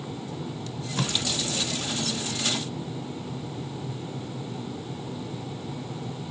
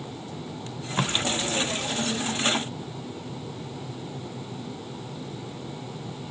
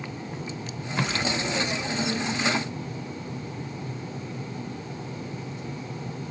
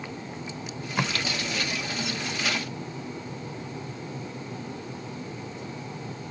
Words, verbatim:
(no speech)